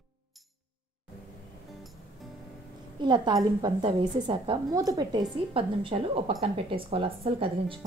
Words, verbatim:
ఇలా తాలింపు అంతా వేసేసాక మూత పెట్టేసి పది నిమిషాలు ఓ పక్కన పెట్టేసుకోవాలి, అస్సలు కదిలించుకోవాలి.